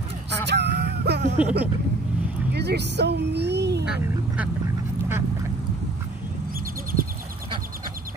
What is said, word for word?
You guys are so mean.